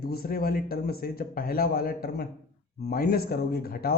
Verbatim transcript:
दूसरे वाले टर्म से जब पहला वाला टर्म माइनस करोगे, घटाओ